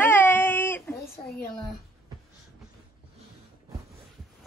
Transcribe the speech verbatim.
Right. At least we're gonna